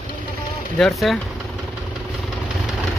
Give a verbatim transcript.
इधर से